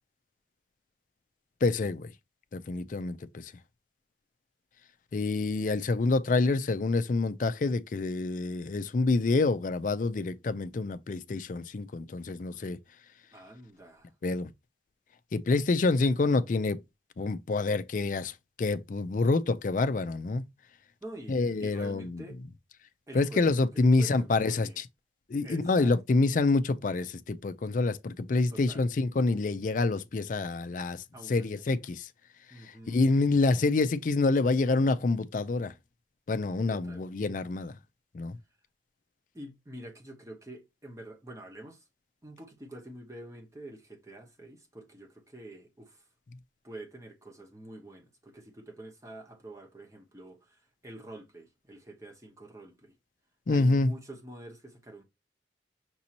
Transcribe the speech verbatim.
P C, güey. Definitivamente P C. Y el segundo tráiler, según es un montaje de que es un video grabado directamente a una PlayStation cinco, entonces no sé Anda. qué pedo. Y PlayStation cinco no tiene un poder que digas, qué bruto, qué bárbaro, ¿no? No, y, y Pero, realmente el pero es que los juego que te optimizan pueden para esas... poner. chi- Y, y no, y lo Exacto. optimizan mucho para ese tipo de consolas, porque PlayStation Total. cinco ni le llega a los pies a las A una. Series X. Ujú. Y ni la Series X no le va a llegar una computadora. Bueno, una Total. bu- bien armada, ¿no? Y mira que yo creo que, en verdad, bueno, hablemos un poquitico así muy brevemente del G T A seis, porque yo creo que, uf, puede tener cosas muy buenas. Porque si tú te pones a, a probar, por ejemplo, el roleplay, el G T A cinco roleplay, hay Ujú. muchos modders que sacaron